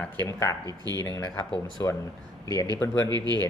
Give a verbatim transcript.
เข็มกัดอีกทีหนึ่งนะครับผมส่วนเหรียญที่เพื่อนๆพี่ๆเห็น